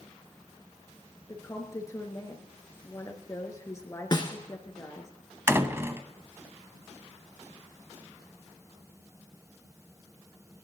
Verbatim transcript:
The Comte de Tournai, one of those whose life was jeopardized,